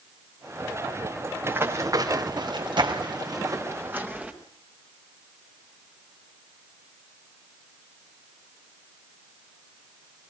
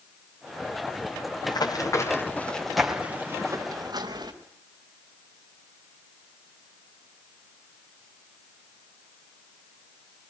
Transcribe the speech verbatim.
(no speech)